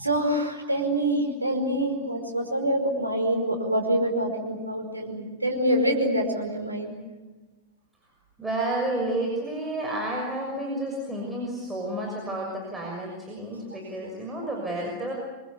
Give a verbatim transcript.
So tell me, tell me what's what's on your mind, wh- what we were talking about. Tell me, tell me everything that's on your mind. Well, lately I have been just thinking so much about the climate change because you know the weather